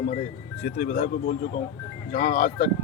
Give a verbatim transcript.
हमारे क्षेत्रीय विधायक को बोल चुका हूँ, जहाँ आज तक